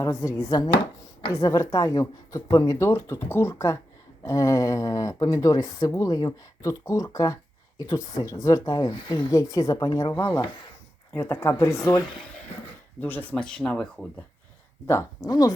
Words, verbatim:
розрізаний. І завертаю тут помідор, тут курка, е, помідори з цибулею, тут курка і тут сир. Звертаю, і яйці запанірувала. І отака бризоль дуже смачна виходить. Да. Ну, ну,